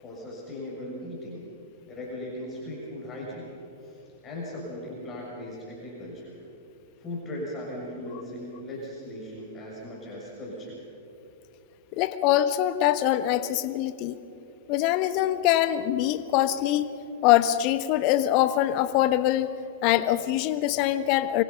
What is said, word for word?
for sustainable eating, regulating street food hygiene, and supporting plant-based agriculture. Food trends are influencing legislation as much as culture. Let also touch on accessibility. Veganism can be costly, or street food is often affordable, and a fusion cuisine can